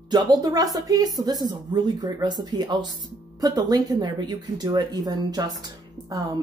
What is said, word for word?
doubled the recipe. So this is a really great recipe. I'll put the link in there, but you can do it even just um,